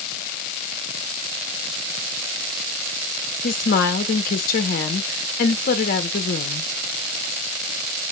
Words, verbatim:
He smiled and kissed her hand and fluttered out of the room.